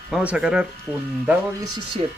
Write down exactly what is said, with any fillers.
Vamos a agarrar un dado diecisiete.